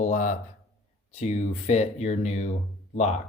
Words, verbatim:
up to fit your new lock.